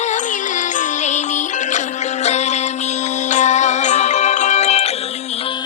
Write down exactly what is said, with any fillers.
(no speech)